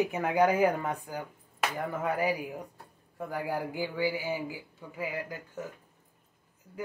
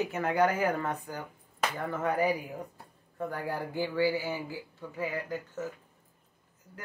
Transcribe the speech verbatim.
And I got ahead of myself. Y'all know how that is. Because I got to get ready and get prepared to cook.